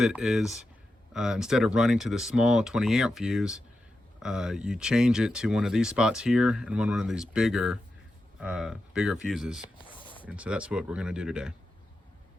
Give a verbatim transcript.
it is uh, instead of running to the small twenty amp fuse, uh, you change it to one of these spots here and one, one of these bigger, uh, bigger fuses. And so that's what we're gonna do today.